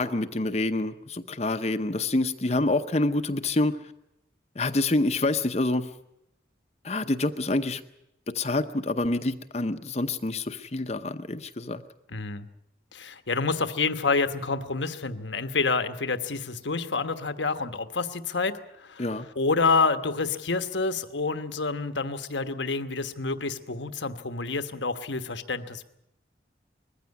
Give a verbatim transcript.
mit dem reden, so klar reden. Das Ding ist, die haben auch keine gute Beziehung. Ja, deswegen, ich weiß nicht, also, ja, der Job ist eigentlich bezahlt gut, aber mir liegt ansonsten nicht so viel daran, ehrlich gesagt. Mhm. Ja, du musst auf jeden Fall jetzt 'n Kompromiss finden. Entweder entweder ziehst du's durch für anderthalb Jahre und opferst die Zeit Ja. oder du riskierst es und, ähm, dann musst du dir halt überlegen, wie du's möglichst behutsam formulierst und auch viel Verständnis